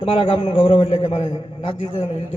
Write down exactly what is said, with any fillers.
તમારા ગામનું ગૌરવ એટલે કે મારે નાગજી